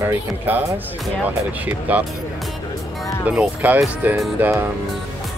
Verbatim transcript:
American cars, and yeah. I had it shipped up wow. to the North Coast, and um,